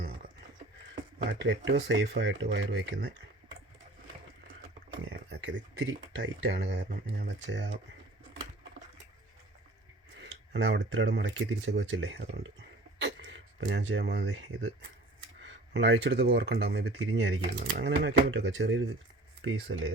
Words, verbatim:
നോക്കാം. നാട്ടിൽ ഏറ്റവും സേഫായിട്ട് വയർ വയ്ക്കുന്നത് ഇങ്ങനെയാണ്. ഓക്കെ, ഇത് ഇത്തിരി ടൈറ്റാണ്, കാരണം ഞാൻ വെച്ച ഞാൻ അവിടെ ഇത്രയോടെ മടക്കി തിരിച്ചൊക്കെ വെച്ചില്ലേ, അതുകൊണ്ട്. അപ്പോൾ ഞാൻ ചെയ്യാൻ പോകുന്നത് ഇത് നമ്മൾ അഴിച്ചെടുത്ത് ഓർക്കണ്ടാവും, മേ ബി തിരിഞ്ഞായിരിക്കും. അങ്ങനെ തന്നെ വയ്ക്കാൻ പറ്റുമോ, ചെറിയൊരു പീസല്ലേ.